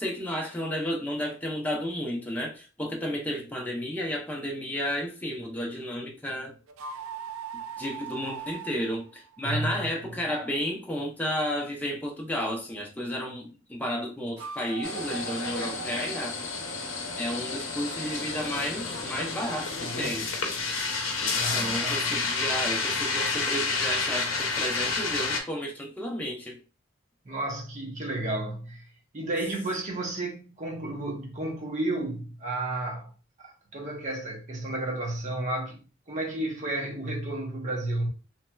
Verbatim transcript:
sei que não acho que não deve, não deve ter mudado muito, né? Porque também teve pandemia e a pandemia, enfim, mudou a dinâmica de- do mundo inteiro. Mas na época era bem contra viver em Portugal, assim, as coisas eram comparadas com outros países ali da União Europeia, é um dos custos de vida mais, mais baratos que tem. Então eu conseguia, eu conseguia sobreviver a época com trezentos euros por mês tranquilamente. Nossa, que, que legal. E daí, depois que você conclu- concluiu a, toda essa questão da graduação lá, que- como é que foi a- o retorno para o Brasil?